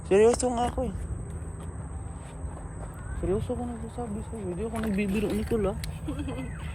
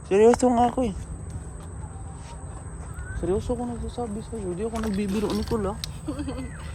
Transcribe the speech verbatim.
Seryoso nga ako eh. Seryoso ko nagsasabi sa'yo. Hindi ako nagbibiro, Nicole ah.